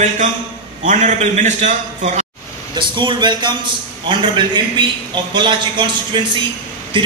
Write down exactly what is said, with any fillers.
Welcome Honorable Minister for the school welcomes Honorable M P of Pollachi constituency